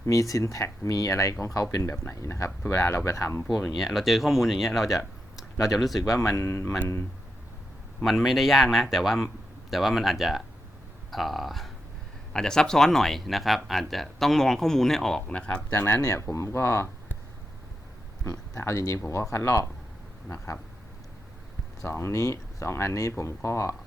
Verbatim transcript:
มี syntax มีอะไรของเขาเป็นแบบไหนนะครับเวลาเราไปทำพวกอย่างเงี้ยเราเจอข้อมูลอย่างเงี้ยเราจะเราจะรู้สึกว่ามันมันมันไม่ได้ยากนะแต่ว่าแต่ว่ามันอาจจะอ่าอาจจะซับซ้อนหน่อยนะครับอาจจะต้องมองข้อมูลให้ออกนะครับจากนั้นเนี่ยผมก็ถ้าเอาจริงๆผมก็คัดลอกนะครับสองนี้สองอันนี้ผมก็